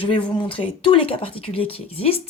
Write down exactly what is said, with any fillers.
Je vais vous montrer tous les cas particuliers qui existent.